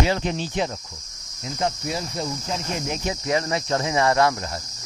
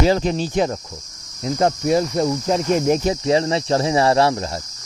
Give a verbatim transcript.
पेड़ के नीचे रखो, इनका पेड़ से उतर के देखे, पेड़ में चढ़े में आराम रहा।